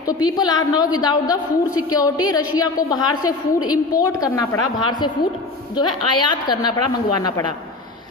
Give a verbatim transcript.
तो people are now without the food security, Russia को बाहर से फूड इंपोर्ट करना पड़ा, बाहर से फूड जो है आयात करना पड़ा, मंगवाना पड़ा।